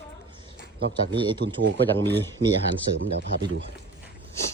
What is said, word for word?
นอกจากนี้ไอ้ทุนโชว์ก็ยังมีมีอาหารเสริมเดี๋ยวพาไปดู